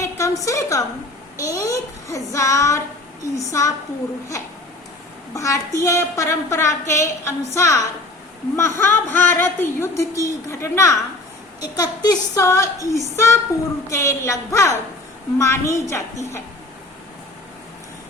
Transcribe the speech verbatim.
कम से कम एक हजार ईसा पूर्व है। भारतीय परंपरा के अनुसार महाभारत युद्ध की घटना इकतीस सौ ईसा पूर्व के लगभग मानी जाती है।